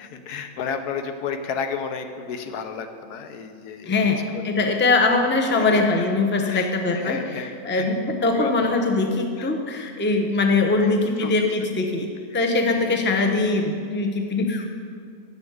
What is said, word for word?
মানে আপনার ওই যে পরীক্ষার আগে মনে হয় একটু বেশি ভালো লাগতো না? এই যে হ্যাঁ, মিস করলে। এটা এটা আমার মনে হয় সবারই হয়। ইউনিভার্সাল একটা ব্যাপার। হ্যাঁ, হ্যাঁ। আ তখন মনে হয় যে দেখি একটু এই মানে ওর ছোট্ট, Wikipedia পেজ ছোট্ট। দেখি। তা সেখান থেকে সারাদিন Wikipedia